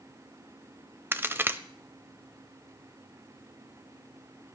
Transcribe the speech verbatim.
(no speech)